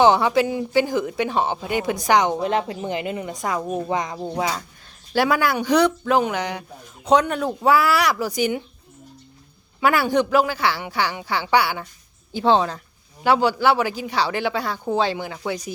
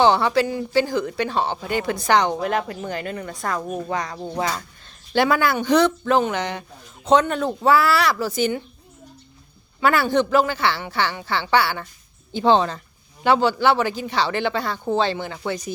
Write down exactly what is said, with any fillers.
อ๋อเขาเป็นเป็นหืดเป็นหอบพอได้เพิ่นเศร้าเวลาเพิ่นเมื่อยนิดนึงละเศร้าวูวาวูวาแล้วมานั่งฮึบลงเลยคนน่ะลูกว่าบโหลดสินมานั่งฮึบลงในขางขางขางป้านะอีพ่อนะเราบดเราบดได้กินข้าวได้เราไปหาคุยมือนะคุยซี